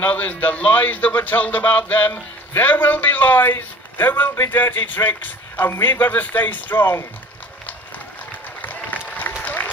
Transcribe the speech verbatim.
others, the lies that were told about them. There will be lies, there will be dirty tricks, and we've got to stay strong.